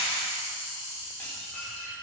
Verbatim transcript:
(no speech)